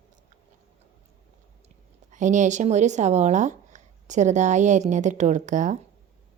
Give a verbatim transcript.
അതിനുശേഷം ഒരു സവാള ചെറുതായി അരിഞ്ഞത് ഇട്ട് കൊടുക്കുക.